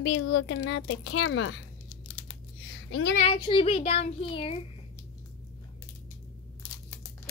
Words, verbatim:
Be looking at the camera. I'm gonna actually be down here.